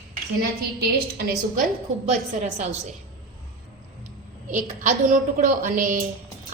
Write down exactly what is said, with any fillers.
જેનાથી ટેસ્ટ અને સુગંધ ખૂબ જ સરસ આવશે. એક આદુનો ટુકડો અને